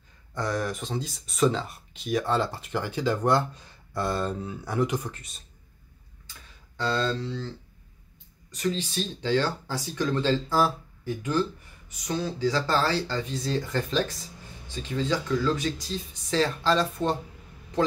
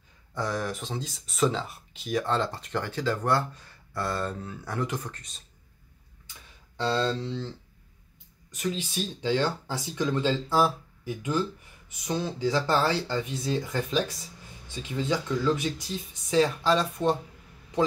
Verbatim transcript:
euh, soixante-dix Sonar, qui a la particularité d'avoir euh, un autofocus. Euh, Celui-ci, d'ailleurs, ainsi que le modèle un et deux, sont des appareils à visée réflexe, ce qui veut dire que l'objectif sert à la fois